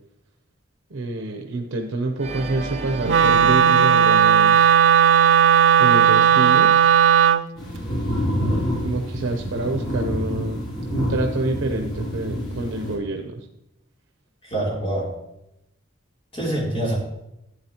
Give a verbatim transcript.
Eh, intentan un poco hacerse pasar por brutos algunos en otros teams, como quizás para buscar un, un trato diferente pe- con el gobierno. Claro, claro. Sí, sí, tiene sentido.